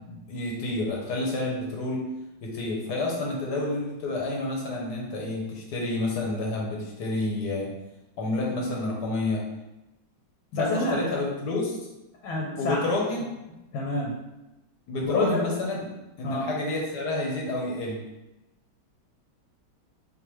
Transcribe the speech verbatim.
يطير، هتخلي سعر البترول يطير. فهي اصلا التداول دي بتبقى قايمه مثلا ان انت ايه، بتشتري مثلا ذهب، بتشتري آه، عملات مثلا رقميه، بس فانت انا اشتريتها بفلوس أنا ساعة. وبتراهن. تمام. بقول بتراهن لك. مثلا ان اه. الحاجه دي سعرها يزيد او يقل.